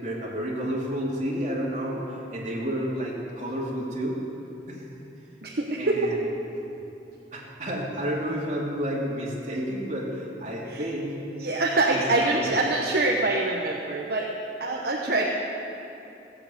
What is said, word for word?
a very colorful city. I don't know, and they were like colorful too. And I don't know if I'm like mistaken, but I think Yeah, I, I don't, I'm not sure if I remember, but I'll, I'll try.